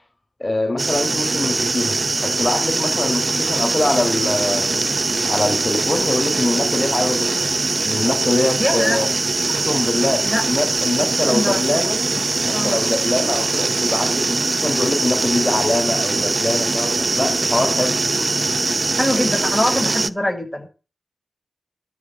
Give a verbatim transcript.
آآ مثلًا أنتِ ممكن من تسيبه، بس بعت لِك مثلًا notification أو كده على ال على التليفون هيقول لِك إن النكتة ديّة عجبتِك، إن النكتة ديّة لأ، لأ، أقسم بالله لأ، الن النكتة لو النهار دبلانة النكتة لو آه. دبلانة أو كده بيبعت لِك notification بيقول لِك النكتة دي زعلانة أو دبلانة فاهمة، لأ الحوار حلو. حلو جدًا، أنا برضه باحب الزرع جدًا.